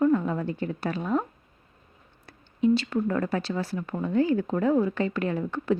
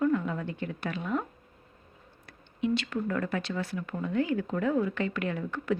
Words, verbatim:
இப்போ நல்லா வதக்கி எடுத்துடலாம். இஞ்சி பூண்டோட பச்சை வாசனை போனது. இது கூட ஒரு கைப்பிடி அளவுக்கு புதினா